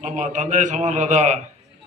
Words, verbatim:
ನಮ್ಮ ತಂದೆ ಸಮಾನರಾದ